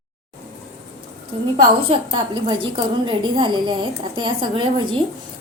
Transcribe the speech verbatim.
तुम्ही पाहू शकता आपली भजी करून रेडी झालेली आहेत. आता या सगळ्या भजी